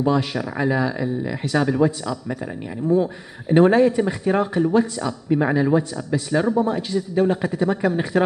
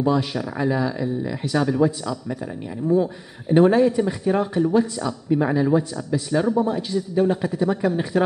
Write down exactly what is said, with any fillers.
مباشر على حساب الواتساب مثلا، يعني مو انه لا يتم اختراق الواتساب بمعنى الواتساب بس، لربما اجهزه الدوله قد تتمكن من اختراق